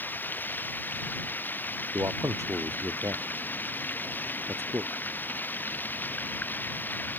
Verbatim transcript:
You are punctual with your death. That's good.